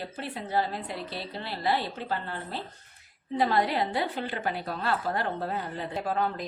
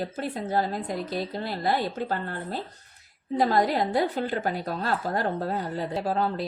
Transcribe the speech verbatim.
எப்படி செஞ்சாலுமே சரி, கேக்குன்னு இல்லை, எப்படி பண்ணாலுமே இந்த மாதிரி வந்து ஃபில்டர் பண்ணிக்கோங்க. அப்போ தான் ரொம்பவே நல்லது. போகிறோம் அப்படி